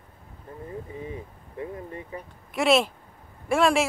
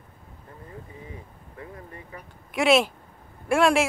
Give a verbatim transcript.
Đứng lên đi. Đứng lên đi con. Kêu đi. Đứng lên đi.